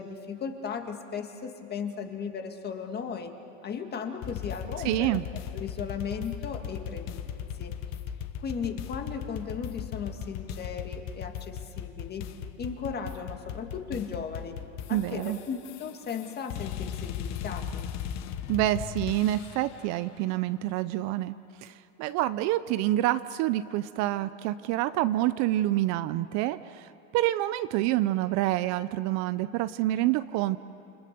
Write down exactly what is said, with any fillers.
difficoltà che spesso si pensa di vivere solo noi, aiutando così a Sì, rompere l'isolamento e i pregiudizi. Quindi, quando i contenuti sono sinceri e accessibili, incoraggiano soprattutto i giovani a vero. chiedere tutto senza sentirsi giudicati. Beh sì, in effetti hai pienamente ragione. Beh, guarda, io ti ringrazio di questa chiacchierata molto illuminante. Per il momento io non avrei altre domande, però se mi rendo conto